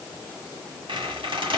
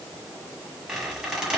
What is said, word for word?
(no speech)